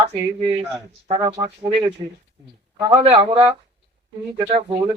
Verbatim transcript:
আছে যে তারা মাছ পড়ে গেছে, তাহলে আমরা তিনি যেটা বলে